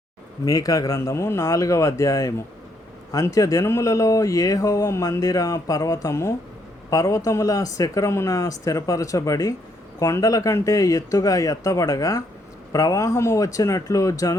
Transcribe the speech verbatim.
మీకా గ్రంథము నాలుగవ అధ్యాయము. అంత్య దినములలో యెహోవా మందిర పర్వతము పర్వతముల శిఖరమున స్థిరపరచబడి కొండల కంటే ఎత్తుగా ఎత్తబడగా ప్రవాహము వచ్చినట్లు జను